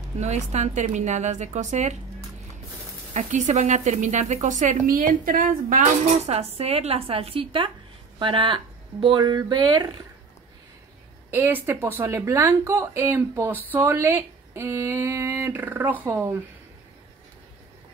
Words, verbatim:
no están terminadas de coser. Aquí se van a terminar de coser mientras vamos a hacer la salsita para volver este pozole blanco en pozole eh, rojo.